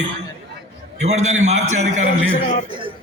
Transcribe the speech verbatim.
ఎవరు దాన్ని మార్చే అధికారం లేదు.